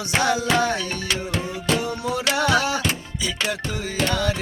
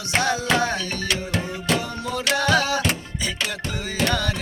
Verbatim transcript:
জ্বালাইও গো মোরা